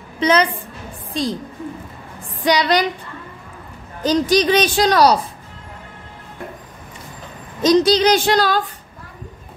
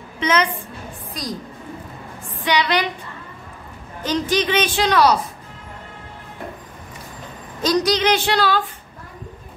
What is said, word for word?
plus C. Seventh, integration of integration of